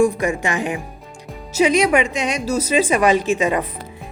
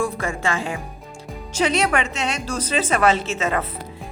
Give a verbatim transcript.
करता है। चलिए बढ़ते हैं दूसरे सवाल की तरफ।